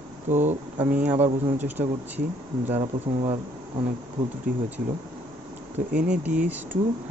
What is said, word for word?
তো আমি আবার বোঝানোর চেষ্টা করছি যারা প্রথমবার অনেক ভুল ত্রুটি হয়েছিল। তো N A D H two